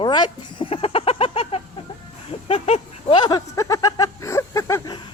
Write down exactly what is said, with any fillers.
Alright?